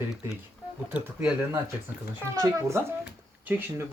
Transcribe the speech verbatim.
Delik delik. Bu tırtıklı yerlerini açacaksın kızım. Şimdi çek buradan. Çek şimdi.